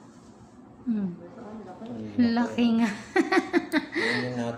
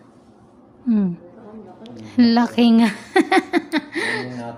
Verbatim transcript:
Hmm. Laki nga.